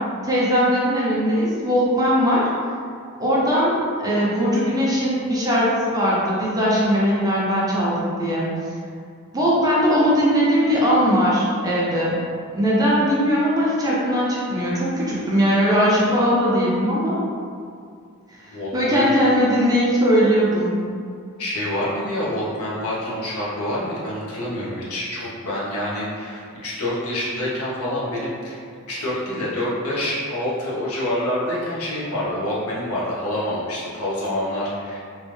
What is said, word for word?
Teyzemlerin evindeyiz. Walkman var. Oradan e, Burcu Güneş'in bir şarkısı vardı. Biz aşkı menülerden çaldık diye. Walkman'de onu dinlediğim bir an var evde. Neden bilmiyorum ama hiç aklımdan çıkmıyor. Çok küçüktüm yani öyle aşık falan da değildim ama. Böyle kendi Walkman kendime dinleyip söylüyordum. şey var mıydı ya, Walkman varken o şarkı var mıydı? Ben hatırlamıyorum hiç. Çok ben yani üç dört yaşındayken falan benim üç dört değil de dört beş altı o civarlardayken şeyim vardı. Walkman'im vardı. Halam almıştı ta o zamanlar.